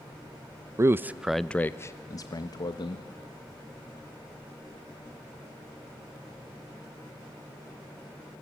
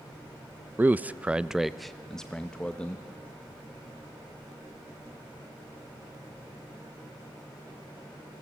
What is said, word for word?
Ruth, cried Drake, and sprang toward them.